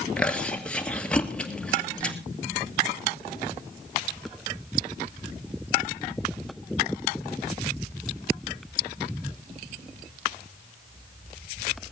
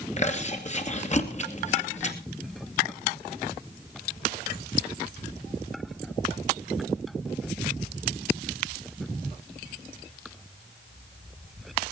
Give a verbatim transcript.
(no speech)